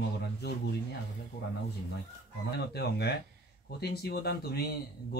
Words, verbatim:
গরুর জোর গুড়ি নিয়ে আসলে কোরআন উচিত নয়। অনেক হতে হঙ্গে কঠিন শিবদান তুমি